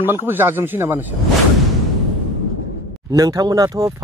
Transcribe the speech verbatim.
मानखौबो जाजोबसै नामा नोंसोर नोंथांमोनाथ'